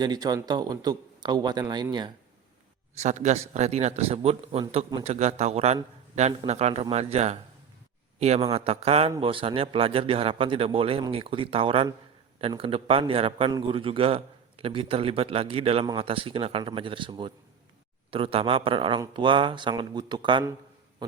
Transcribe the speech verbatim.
jadi contoh untuk kabupaten lainnya. Satgas Retina tersebut untuk mencegah tawuran dan kenakalan remaja. Ia mengatakan bahwasannya pelajar diharapkan tidak boleh mengikuti tawuran dan ke depan diharapkan guru juga lebih terlibat lagi dalam mengatasi kenakalan remaja tersebut. Terutama peran orang tua sangat dibutuhkan